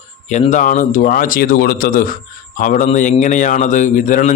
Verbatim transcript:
എന്താണ് ദുആ ചെയ്തു കൊടുത്തത്? അവിടുന്ന് എങ്ങനെയാണത് വിതരണം